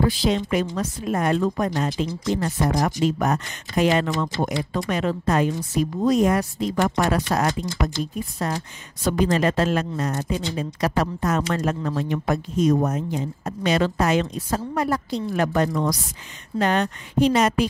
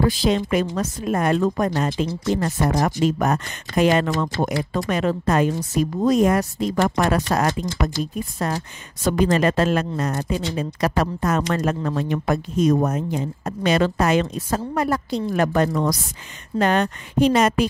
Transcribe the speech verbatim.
pero syempre mas lalo pa nating pinasarap, diba? Kaya naman po eto, meron tayong sibuyas, diba, para sa ating pagigisa. So binalatan lang natin and then katamtaman lang naman yung paghiwa niyan. At meron tayong isang malaking labanos na hinati